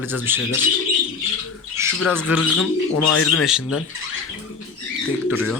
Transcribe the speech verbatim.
Alacağız bir şeyler. Şu biraz kırgın. Onu ayırdım eşinden. Tek duruyor.